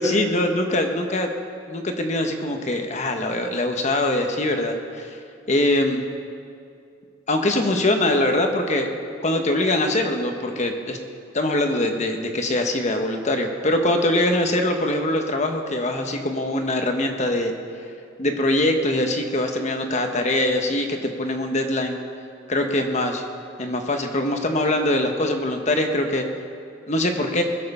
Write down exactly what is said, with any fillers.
Sí, no, nunca, nunca, nunca he tenido así como que, ah, la, la he usado y así, ¿verdad? Eh, Aunque eso funciona, la verdad, porque cuando te obligan a hacerlo, ¿no? Porque estamos hablando de, de- de que sea así, vea, voluntario. Pero cuando te obligan a hacerlo, por ejemplo, los trabajos que vas así como una herramienta de, de proyectos y así, que vas terminando cada tarea y así, que te ponen un deadline, creo que es más, es más fácil. Pero como estamos hablando de las cosas voluntarias, creo que, no sé por qué.